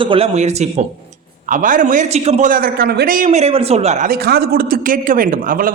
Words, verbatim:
கொள்ள முயற்சிப்போம். அவ்வாறு முயற்சிக்கும் போது அதற்கான விடையும் இறைவன் சொல்வார். அதை காது கொடுத்து கேட்க வேண்டும். அவ்வளவு